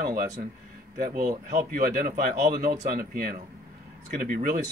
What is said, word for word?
lesson that will help you identify all the notes on the piano. It's going to be really